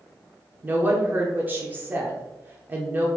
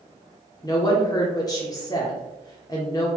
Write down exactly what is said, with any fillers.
No one heard what she said, and no